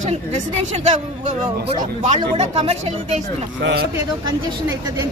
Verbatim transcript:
residential గా వాళ్ళు కూడా కమర్షియల్ గా ఇస్తున్నాం ఏదో కంజెషన్ అవుతుంది